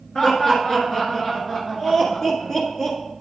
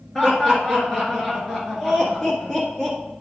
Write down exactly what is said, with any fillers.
(no speech)